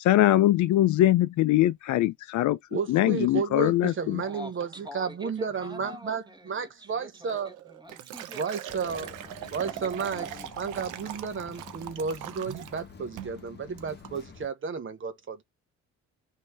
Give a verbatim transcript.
سر همون دیگه اون ذهن پلیر پرید، خراب شد. نگی این کارو نکن. من این بازی قبول دارم. من بعد مکس وایسا وایسا وایسا مکس من قبول دارم این بازی رو بد بازی کردم، ولی بد بازی کردن من گادفادر